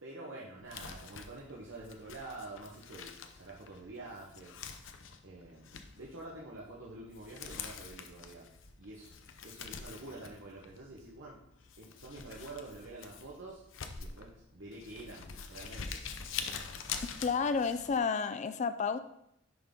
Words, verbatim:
Pero bueno, nada, muy conecto quizás del otro lado, más hecho de sacar fotos de viaje. Eh, de hecho ahora tengo las fotos del último viaje que no vas a ver todavía. Y es, es una locura también, porque lo pensás y decís, bueno, son mis recuerdos de ver en las fotos y después veré qué eran realmente. Claro, esa, esa pauta